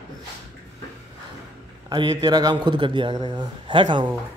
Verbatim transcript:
अब ये तेरा काम खुद कर दिया करेगा, है कहाँ वो?